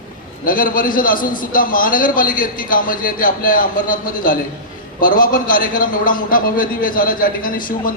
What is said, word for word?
नगर परिषद असून सुद्धा महानगरपालिका इतकी कामं जी आहेत ते आपल्या अंबरनाथमध्ये झाले. परवा पण कार्यक्रम एवढा मोठा भव्य दिव्य झाला ज्या ठिकाणी शिव